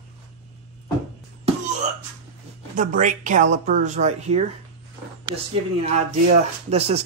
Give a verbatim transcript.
the brake calipers right here. Just giving you an idea. This is